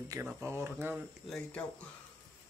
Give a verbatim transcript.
ഒക്കെയാണ്. അപ്പോൾ ഉറങ്ങാൻ ലൈറ്റ് ആവും.